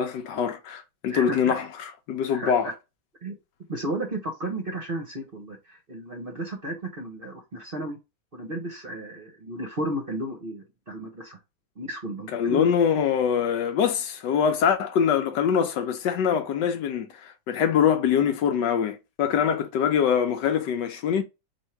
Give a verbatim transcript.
بس انت حر، انتوا الاتنين احمر البسوا ببعض. بس بقول لك ايه، فكرني كده عشان نسيت والله. الم- المدرسه بتاعتنا كان واحنا في ثانوي كنا بنلبس آه، اليونيفورم كان لونه ايه بتاع المدرسه، القميص كان والبنطلون. لونه، بص هو ساعات كنا كان لونه اصفر، بس احنا ما كناش بن... بنحب نروح باليونيفورم قوي. فاكر انا كنت باجي مخالف ويمشوني.